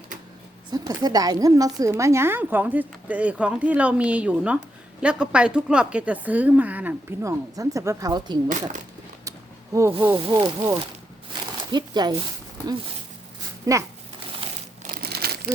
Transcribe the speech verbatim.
สักกระเสียดายเงินเนาะซื้อมาย่างของที่ของที่เรามีอยู่เนาะแล้วก็ไปทุกรอบแกจะซื้อมาน่ะพี่น้องฉันจะไปเผาทิ้งไว้สักโหโหโหโหพิษใจเนี่ย